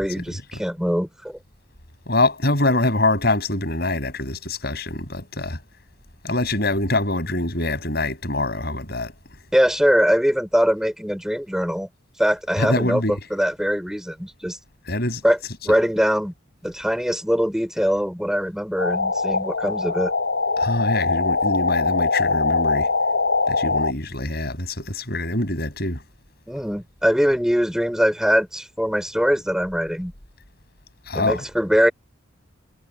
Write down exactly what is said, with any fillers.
You just can't move. Well, hopefully I don't have a hard time sleeping tonight after this discussion, but uh, I'll let you know. We can talk about what dreams we have tonight, tomorrow. How about that? Yeah, sure. I've even thought of making a dream journal. In fact, I have a notebook be... for that very reason. Just that is write, writing down the tiniest little detail of what I remember and seeing what comes of it. Oh, yeah, because you, you might, that might trigger a memory that you won't usually have. That's a, that's great. I'm going to do that too. Mm. I've even used dreams I've had for my stories that I'm writing. It oh. makes for very